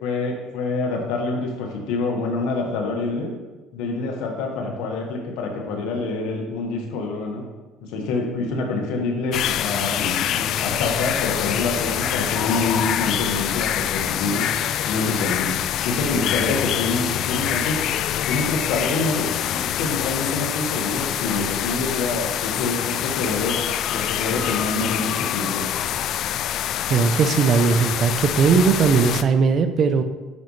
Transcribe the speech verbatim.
fue, fue adaptarle un dispositivo, bueno, un adaptador I D de I D A SATA para poderle, que, para que pudiera leer el- un disco duro, ¿no? O sea, hice, hice una conexión I D L E a, a SATA para poderlo hacer, para hacer un, un dispositivo para poder muy, muy diferente. Y eso me gustaría que un, un, un, un frustrado, ¿no? Que realmente no estoy seguro si mi objetivo sea ese ese proveedor, el proveedor que no no es mucho tiempo. Creo que sí, la viejita que te digo también es A M D, pero